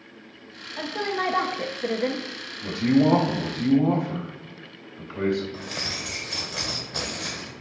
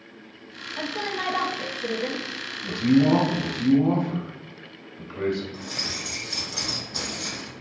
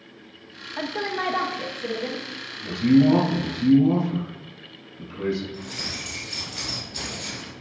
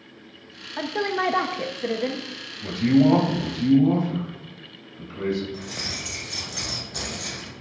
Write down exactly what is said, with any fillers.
I'm filling my basket, citizen. What do you offer? What do you offer? Because